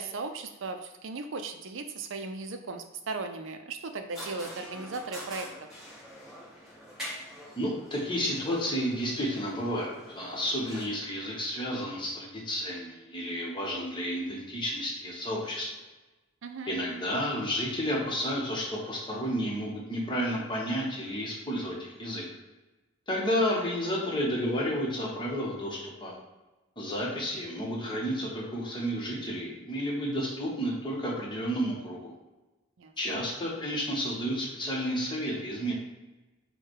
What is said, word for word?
сообщество все-таки не хочет делиться своим языком с посторонними. Что тогда делают организаторы проектов? Ну, такие ситуации действительно бывают, особенно если язык связан с традициями или важен для идентичности сообщества. Мгм. Иногда жители опасаются, что посторонние могут неправильно понять или использовать их язык. Тогда организаторы договариваются о правилах доступа. Записи могут храниться только у самих жителей или быть доступны только определенному кругу. Ясно. Часто, конечно, создают специальные советы из медиа,